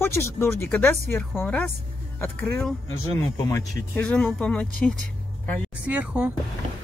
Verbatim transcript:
Хочешь дождика, да, сверху? Раз, открыл. Жену помочить. И жену помочить. А сверху